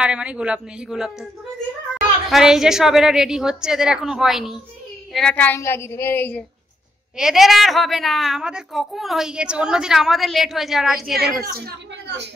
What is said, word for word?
আরে মানে গোলাপ নেই, গোলাপ তো। আর এই যে সব এরা রেডি হচ্ছে, এদের এখনো হয়নি, এরা টাইম লাগিয়ে দেবে। এই যে এদের আর হবে না, আমাদের কখন হয়ে গেছে, অন্যদিন আমাদের লেট হয়ে যায় আর আজকে এদের হচ্ছে।